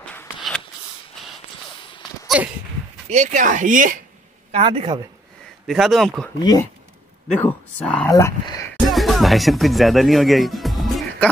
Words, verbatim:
ये क्या है? ये कहाँ दिखावे? दिखा दो हमको। ये देखो साला, भाई साहब कुछ ज्यादा नहीं हो गया ये?